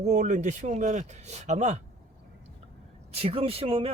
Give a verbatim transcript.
그걸로 이제 심으면 아마 지금 심으면